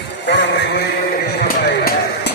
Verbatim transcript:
Para